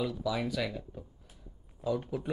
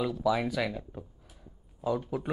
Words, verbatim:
నాలుగు పాయింట్స్ అయినట్టు. అవుట్పుట్లో